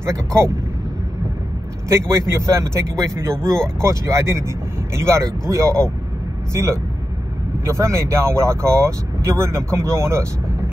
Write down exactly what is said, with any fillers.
It's like a cult. Take away from your family, take away from your real culture, your identity, and you gotta agree. Oh, oh. See, look, your family ain't down with our cause. Get rid of them. Come grow on us.